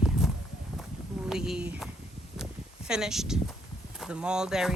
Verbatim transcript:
we finished the mulberry